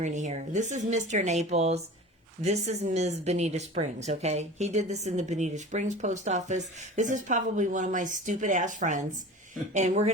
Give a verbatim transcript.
here. This is Mister Naples. This is Miz Bonita Springs, okay? He did this in the Bonita Springs post office. This is probably one of my stupid ass friends. And we're going